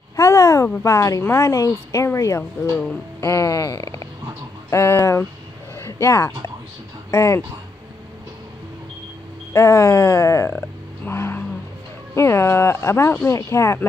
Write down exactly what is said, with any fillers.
Hello everybody, my name's Ariel Bloom, and um yeah and uh you know about me at Cat